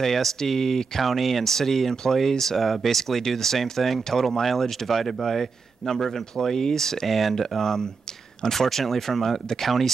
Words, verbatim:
S D, county, and city employees uh, basically do the same thing, total mileage divided by number of employees. And um, unfortunately, from uh, the county